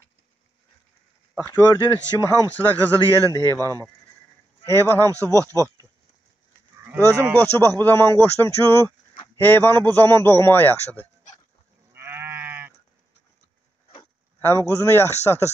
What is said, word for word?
Bak gördüğünüz kimi hamısı da qızılı yelindi heyvanımın. Heyvan hamısı vot votdur. Özüm qoçu bax bu zaman qoşdum ki heyvanı bu zaman doğmağa yaxşıdır. Həm quzunu yaxşı satır.